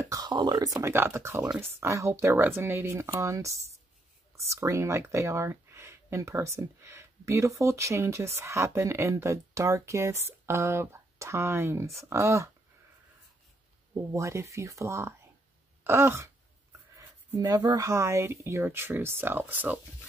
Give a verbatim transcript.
The colors, oh my god, the colors. I hope they're resonating on screen like they are in person. Beautiful changes happen in the darkest of times. Ugh. What if you fly? Ugh. Never hide your true self. So